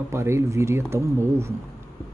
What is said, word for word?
O aparelho viria tão novo.